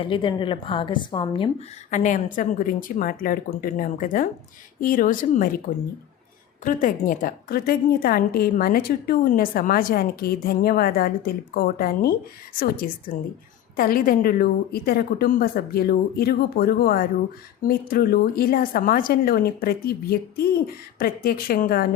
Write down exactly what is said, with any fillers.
తల్లిదండ్రుల భాగస్వామ్యం అనే అంశం గురించి మాట్లాడుకుంటున్నాం కదా. ఈరోజు మరికొన్ని. కృతజ్ఞత. కృతజ్ఞత అంటే మన చుట్టూ ఉన్న సమాజానికి ధన్యవాదాలు తెలుపుకోవటాన్ని సూచిస్తుంది. తల్లిదండ్రులు, ఇతర కుటుంబ సభ్యులు, ఇరుగు పొరుగువారు, మిత్రులు, ఇలా సమాజంలోని ప్రతి వ్యక్తి ప్రత్యక్షంగాను